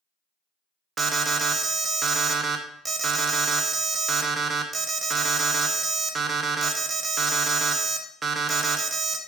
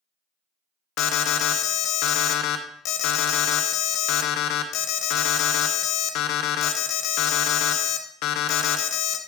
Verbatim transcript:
(no speech)